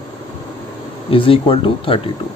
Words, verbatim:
is equal to thirty-two.